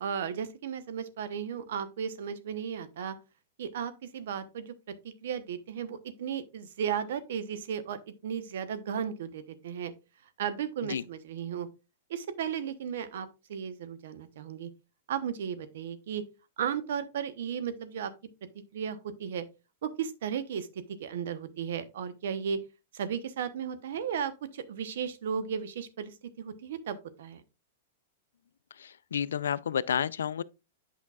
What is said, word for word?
और जैसे कि मैं समझ पा रही हूँ, आपको ये समझ में नहीं आता कि आप किसी बात पर जो प्रतिक्रिया देते हैं, वो इतनी ज़्यादा तेज़ी से और इतनी ज़्यादा गहन क्यों दे देते हैं। अ, बिल्कुल मैं जी। समझ रही हूँ। इससे पहले लेकिन मैं आपसे ये ज़रूर जानना चाहूँगी, आप मुझे ये बताइए कि आम तौर पर ये मतलब जो आपकी प्रतिक्रिया होती है, वो किस तरह की स्थिति के अंदर होती है? और क्या ये सभी के साथ में होता है या कुछ विशेष लोग या विशेष परिस्थिति होती है तब होता है? जी, तो मैं आपको बताना चाहूँगा